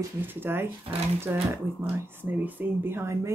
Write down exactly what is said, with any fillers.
with me today, and uh, with my snowy scene behind me.